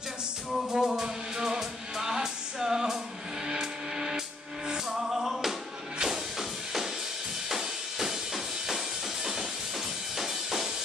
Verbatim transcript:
just to hold on myself from